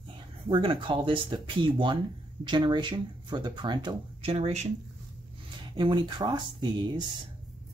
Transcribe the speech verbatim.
we're going to call this the P one generation for the parental generation. And when he crossed these,